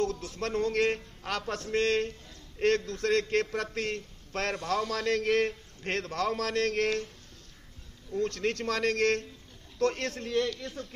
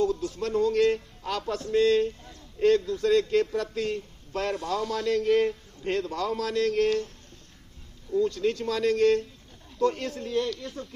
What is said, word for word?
लोग दुश्मन होंगे, आपस में एक दूसरे के प्रति बैर भाव मानेंगे, भेदभाव मानेंगे, ऊंच नीच मानेंगे। तो इसलिए इस